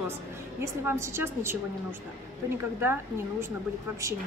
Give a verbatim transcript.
Если вам сейчас ничего не нужно, то никогда не нужно будет вообще ничего.